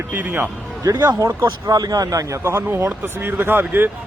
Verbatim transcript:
ਮਿੱਟੀ ਦੀਆਂ ਜਿਹੜੀਆਂ ਹੁਣ ਕੁਛ ਟਰਾਲੀਆਂ ਆਈਆਂ ਤੁਹਾਨੂੰ ਹੁਣ ਤਸਵੀਰ ਦਿਖਾ ਦਈਏ